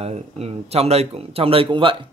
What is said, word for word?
trong đây cũng trong đây cũng vậy.